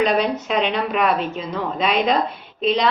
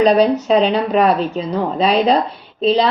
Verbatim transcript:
ഉള്ളവൻ ശരണം പ്രാപിക്കുന്നു. അതായത് ഇള